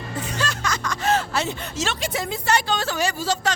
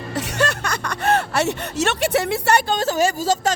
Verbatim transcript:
아니 이렇게 재밌어 할 거면서 왜 무섭다